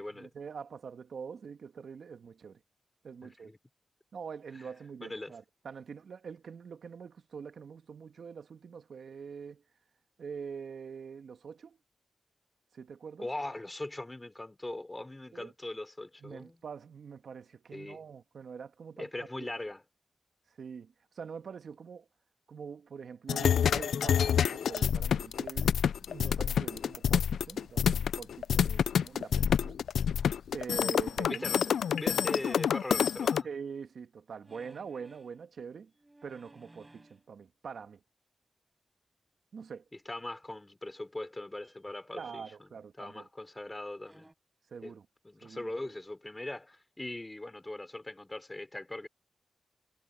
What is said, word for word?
bueno, Ese a pasar de todo, sí, que es terrible, es muy chévere. Es muy chévere. No, él, él lo hace muy bueno, bien. O sea, las, Tarantino, la- el que, lo que no me gustó, la que no me gustó mucho de las últimas fue eh, Los Ocho, ¿sí te acuerdas? ¡Wow! Los ocho a mí me encantó, a mí me Eh, encantó los Me, ocho. pas- me pareció que Sí, no, bueno, era como Eh, tan pero es muy fácil. larga. Sí, o sea, no me pareció como, como por ejemplo, eh, para mí, fue, para mí increíble y no tan increíble como Pulp Fiction. O sea, para mí Pulp Fiction es como la película. Eh, ¿Viste, Res- ¿Viste Perro de Reserva? sí, sí, total, buena, buena, buena, chévere, pero no como Pulp Fiction, para mí, para mí, no sé. Y estaba más con presupuesto, me parece, para Pulp Claro, Fiction. claro, Estaba también, más consagrado también. Eh, seguro, sí, Reservoir Dogs es su primera. Y bueno, tuvo la suerte de encontrarse este actor que